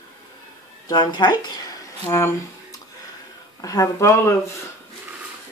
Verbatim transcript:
dome cake. Um, I have a bowl of